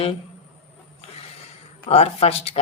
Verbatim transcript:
और फर्स्ट का